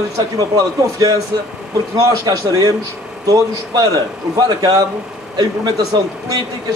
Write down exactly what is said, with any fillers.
Deixar aqui uma palavra de confiança, porque nós cá estaremos todos para levar a cabo a implementação de políticas